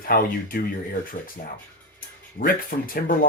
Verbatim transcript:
how you do your air tricks now. Rick from Timberline.